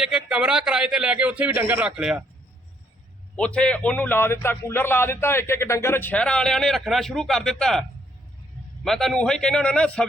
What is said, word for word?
ਇੱਕ ਕਮਰਾ ਕਿਰਾਏ ਤੇ ਲੈ ਕੇ ਉੱਥੇ ਵੀ ਡੰਗਰ ਰੱਖ ਲਿਆ, ਉੱਥੇ ਉਹਨੂੰ ਲਾ ਦਿੱਤਾ, ਕੂਲਰ ਲਾ ਦਿੱਤਾ, ਇੱਕ ਇੱਕ ਡੰਗਰ ਸ਼ਹਿਰਾਂ ਵਾਲਿਆਂ ਨੇ ਰੱਖਣਾ ਸ਼ੁਰੂ ਕਰ ਦਿੱਤਾ। ਮੈਂ ਤੁਹਾਨੂੰ ਉਹੀ ਕਹਿਣਾ ਹੁੰਦਾ ਨਾ।